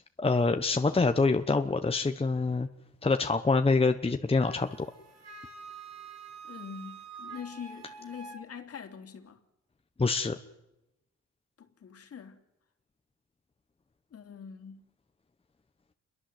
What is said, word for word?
呃，什么大小都有，但我的是跟它的长功能跟一个笔记本电脑差不多。嗯，那是类似于 iPad 的东西吗？不是。不，不是。嗯，